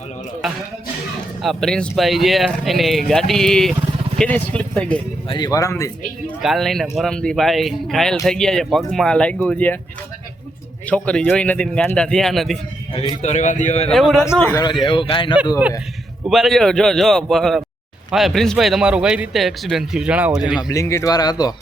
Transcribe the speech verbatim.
આ પ્રિન્સભાઈ જે એની ગાડી કેટલી સ્લીપ થઈ ગઈ હજી વરમદી કાલ નહીં ને વરમદી ભાઈ ઘાયલ થઈ ગયા છે, પગમાં લાગ્યું છે, છોકરી જોઈ નથી ને ગાંડા થયા નથી. એવું નતું, એવું કાંઈ નતું. હવે ઉભા રહેજો. જો જો ભાઈ પ્રિન્સભાઈ તમારું કઈ રીતે એક્સિડન્ટ થયું જણાવો. બ્લિંકિટ વાળા હતો